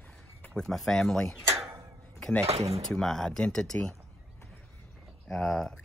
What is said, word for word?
with my family, connecting to my identity, uh,